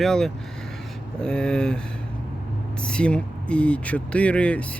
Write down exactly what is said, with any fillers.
Сім і чотири,